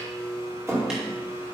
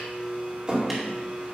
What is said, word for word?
(no speech)